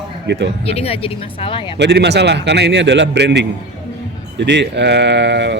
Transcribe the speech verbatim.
gitu. Jadi nggak jadi masalah ya? Nggak jadi masalah karena ini adalah branding. Jadi uh,